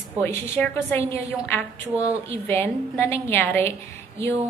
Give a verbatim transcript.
po, i-share ko sa inyo yung actual event na nangyari, yung